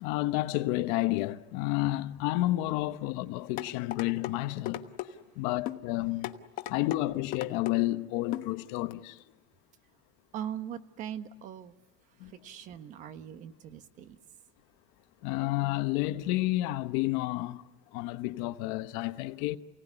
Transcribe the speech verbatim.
Uh, that's a great idea. Uh, I'm a more of a, a fiction reader myself, but um, I do appreciate a well-old true stories. Um, what kind of fiction are you into these days? Uh, lately, I've been on, on a bit of a sci-fi kick.